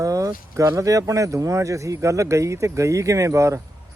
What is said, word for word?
ਗੱਲ ਤੇ ਆਪਣੇ ਦੋਵਾਂ 'ਚ ਸੀ। ਗੱਲ ਗਈ ਤੇ ਗਈ ਕਿਵੇਂ ਬਾਹਰ?